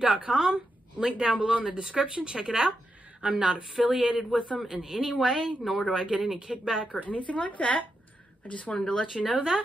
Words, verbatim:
dot com, link down below in the description. Check it out. I'm not affiliated with them in any way, nor do I get any kickback or anything like that. I just wanted to let you know that.